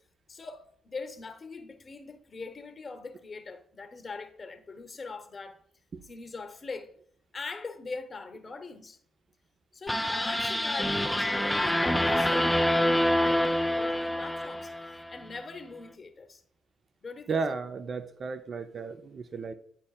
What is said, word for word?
So there is nothing in between the creativity of the creator, that is director and producer of that series or flick, and their target audience. So in that scenario, it's more important to say right in O T T platforms and never in movie theaters. Don't you think so? Yeah, that's correct. Like uh, you say, like